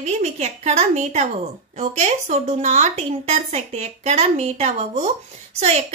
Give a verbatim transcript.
ఇవి మీకు ఎక్కడ మీట్ అవ్వవు. Okay, so do not intersect, ఎక్కడ మీట్ అవ్వవు. సో